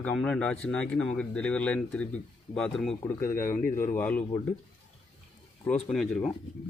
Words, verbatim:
Complaint ஆச்சுன்னாக்கி நமக்கு delivery line திருப்பி பாத்ரூமுக்கு கொடுக்கறதுக்காக வேண்டி இதில் ஒரு வால்வு போட்டு க்ளோஸ் பண்ணி வச்சுருக்கோம்.